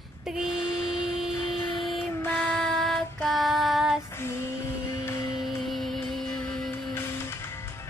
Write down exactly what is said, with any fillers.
Terima kasih.